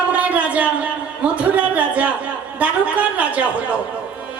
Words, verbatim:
রাজা, মথুরার রাজা, দ্বারকার রাজা হলো।